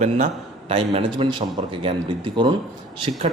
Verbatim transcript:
না, time management সম্পর্কে জ্ঞান বৃদ্ধি করুন। শিক্ষা